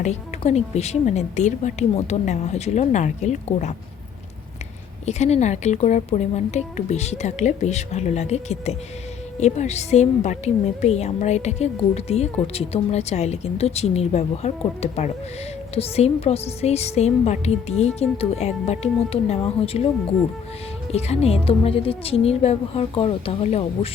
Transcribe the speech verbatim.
আর একটুখানি বেশি মানে দেড় বাটি মতো নেওয়া হয়েছিল নারকেল কোড়া। এখানে নারকেল কোড়ার পরিমাণটা একটু বেশি থাকলে বেশ ভালো লাগে খেতে। এবার সেম বাটি মেপেই আমরা এটাকে গুড় দিয়ে করছি, তোমরা চাইলে কিন্তু চিনির ব্যবহার করতে পারো। তো সেম প্রসেসেই সেম বাটি দিয়েই কিন্তু এক বাটি মতো নেওয়া হয়েছিল গুড়। এখানে তোমরা যদি চিনির ব্যবহার করো তাহলে অবশ্যই